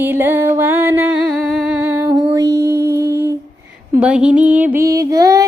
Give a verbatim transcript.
लवाना होई बहिणी बिग